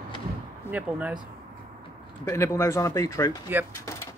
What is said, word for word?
Nibble nose. A bit of nibble nose on a beetroot? Yep.